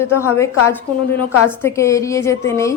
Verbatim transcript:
তো হবে কাজ, কোনোদিনও কাজ থেকে এড়িয়ে যেতে নেই।